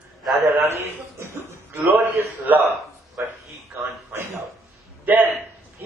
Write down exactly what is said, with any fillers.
Radha Rani's glorious love, but he can't find out. Then